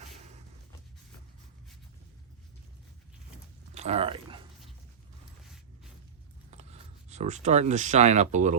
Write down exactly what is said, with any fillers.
All right. So we're starting to shine up a little.